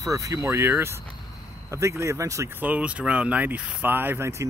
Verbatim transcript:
for a few more years. I think they eventually closed around ninety-five, nineteen